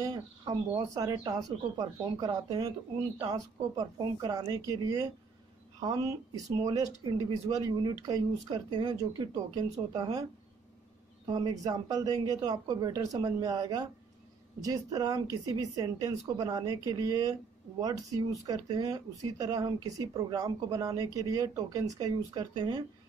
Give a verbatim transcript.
हम बहुत सारे टास्क को परफॉर्म कराते हैं, तो उन टास्क को परफॉर्म कराने के लिए हम स्मॉलेस्ट इंडिविजुअल यूनिट का यूज़ करते हैं जो कि टोकन्स होता है। तो हम एग्जांपल देंगे तो आपको बेटर समझ में आएगा। जिस तरह हम किसी भी सेंटेंस को बनाने के लिए वर्ड्स यूज़ करते हैं, उसी तरह हम किसी प्रोग्राम को बनाने के लिए टोकन्स का यूज़ करते हैं।